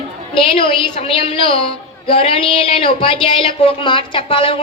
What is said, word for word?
నేను ఈ సమయంలో గౌరవనీయులైన ఉపాధ్యాయులకు ఒక మాట చెప్పాలను